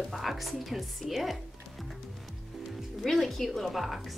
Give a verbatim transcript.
the box so you can see it. Really cute little box.